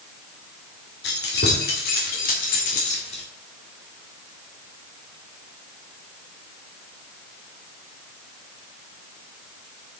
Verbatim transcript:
(no speech)